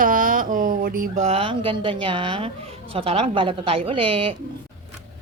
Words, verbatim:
Ah, oh, 'di ba? Ang ganda niya. So tara, magbalot na tayo uli.